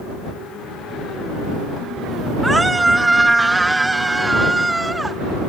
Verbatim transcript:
(no speech)